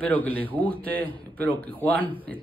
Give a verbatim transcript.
Espero que les guste, espero que Juan